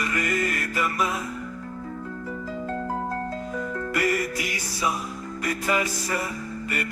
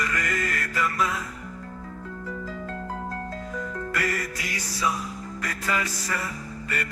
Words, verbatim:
edemem. Bediysa beterse